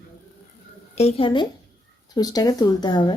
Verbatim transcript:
এইখানে সুইচটাকে তুলতে হবে।